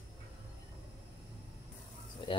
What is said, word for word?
So,